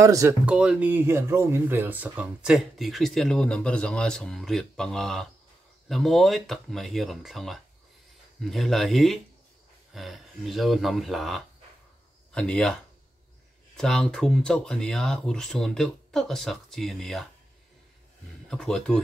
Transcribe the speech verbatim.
Arzet call ni hian romin rel sakang che ti Christian lo number zanga som riat panga lamoi tak mai hi ron thlanga hela hi mizo nam hla ania chang thum chau ania ursun deuh tak asak chi ania a phua tu